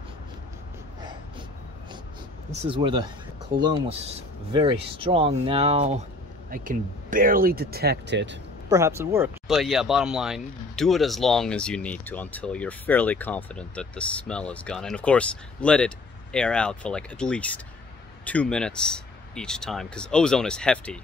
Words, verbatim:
This is where the cologne was very strong. Now I can barely detect it. Perhaps it worked. But yeah, bottom line, do it as long as you need to until you're fairly confident that the smell is gone. And of course, let it air out for like at least two minutes each time, because ozone is hefty.